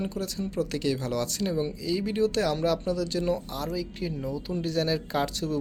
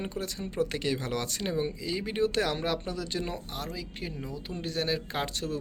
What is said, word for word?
করেছেন প্রত্যেকেই ভালো আছেন এবং এই ভিডিওতে আমরা আপনাদের জন্য আরও একটি নতুন ডিজাইনের কারচুপি